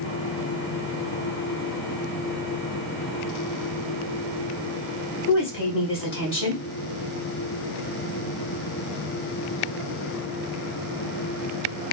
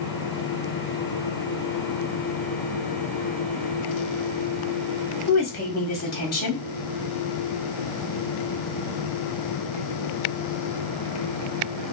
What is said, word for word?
Who has paid me this attention?